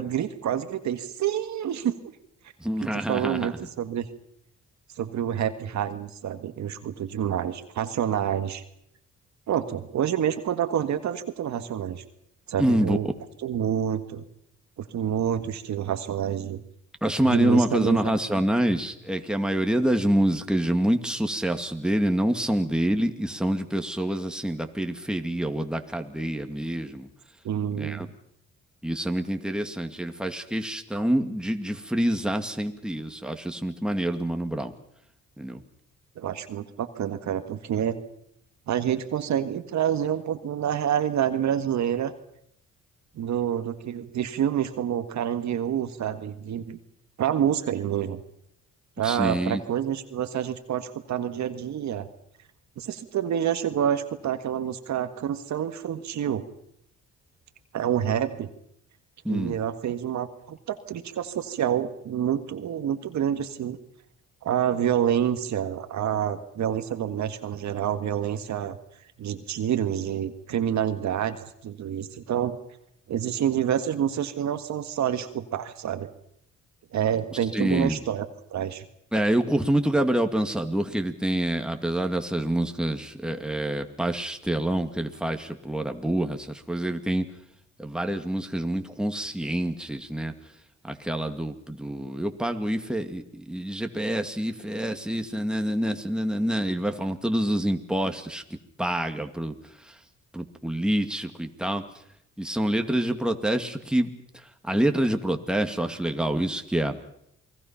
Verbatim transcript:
Grito, quase gritei, sim! Você falou muito sobre, sobre o rap raiz, sabe? Eu escuto demais. Racionais. Pronto, hoje mesmo, quando eu acordei, eu tava escutando Racionais, sabe? Hum, Eu boa. curto muito, curto muito o estilo Racionais de, Acho de maneiro uma música. coisa no Racionais, é que a maioria das músicas de muito sucesso dele não são dele e são de pessoas assim da periferia ou da cadeia mesmo, né? Sim, E isso é muito interessante. Ele faz questão de, de frisar sempre isso. Eu acho isso muito maneiro do Mano Brown, entendeu? eu acho muito bacana, cara, porque a gente consegue trazer um pouquinho da realidade brasileira do, do que, de filmes como o Carandiru, sabe? De, pra músicas mesmo. Pra, pra Sim. coisas que você, a gente pode escutar no dia a dia. Não sei se você também já chegou a escutar aquela música Canção Infantil. É um rap que Hum. ela fez uma puta crítica social muito, muito grande, assim, à violência, à violência doméstica no geral, violência de tiros, de criminalidade, tudo isso. Então, existem diversas músicas que não são só de escutar, sabe? É, tem toda uma Sim. história por trás. É, eu curto muito o Gabriel Pensador, que ele tem, é, apesar dessas músicas é, é, pastelão que ele faz, tipo Loura Burra, essas coisas, ele tem várias músicas muito conscientes, né? Aquela do, do eu pago I F E, G P S, I F S, isso, né, né, né, né, né, né. Ele vai falando todos os impostos que paga pro, pro político e tal. E são letras de protesto que. A letra de protesto, eu acho legal isso, que é.